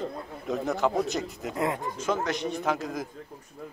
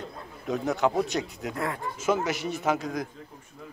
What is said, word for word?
Dördünde kaput çektik dedi. Son beşinci tankı dedi.